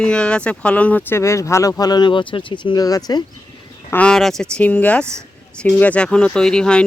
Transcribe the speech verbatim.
চিচিঙ্গা গাছে ফলন হচ্ছে, বেশ ভালো ফলন এবছর চিচিঙ্গা গাছে। আর আছে ছিম গাছ, ছিম গাছ এখনও তৈরি হয়নি।